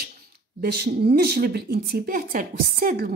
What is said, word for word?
باش نجلب الانتباه تاع الاستاذ